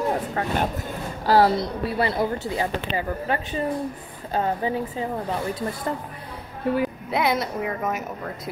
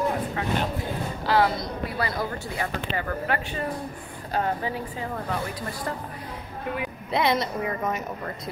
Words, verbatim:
Um, we went over to the Abracadabra Productions uh, vending sale and bought way too much stuff. Then we are going over to